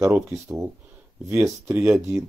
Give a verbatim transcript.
короткий ствол, вес три и один.